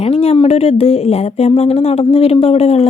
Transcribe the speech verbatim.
ആണ് നമ്മുടെ ഒരു ഇത് ഇല്ലാതെ. അപ്പോൾ നമ്മളങ്ങനെ നടന്ന് വരുമ്പോൾ അവിടെ വെള്ളം